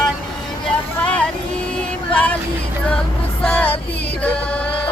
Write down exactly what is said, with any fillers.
व्यापारी बाली कुसाली